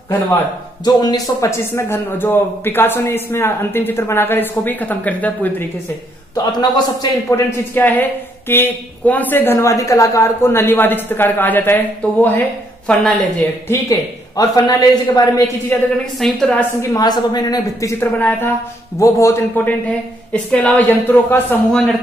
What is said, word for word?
घनवाद, जो उन्नीस सौ पच्चीस में घन जो पिकासो ने इसमें अंतिम चित्र बनाकर इसको भी खत्म कर दिया पूरी तरीके से। तो अपना को सबसे इंपॉर्टेंट चीज क्या है कि कौन से घनवादी कलाकार को नलीवादी चित्रकार कहा जाता है, तो वो है फर्नांडेज़, ठीक है। और फर्नांडेज़ के बारे में एक ही चीज याद रखना कि संयुक्त राष्ट्र संघ की महासभा में इन्होंने भित्ति चित्र बनाया था, वो बहुत इंपॉर्टेंट है। इसके अलावा यंत्रों का समूह